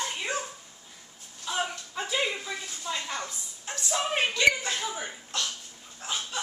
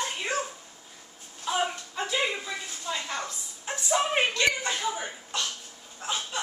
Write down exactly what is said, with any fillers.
You? Um, how dare you bring it to my house? I'm sorry. Get in the cupboard.